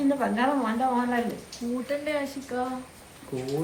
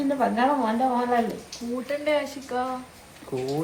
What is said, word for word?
കൂട്ടണ്ടേ ആശിക്ക.